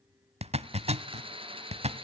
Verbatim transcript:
(no speech)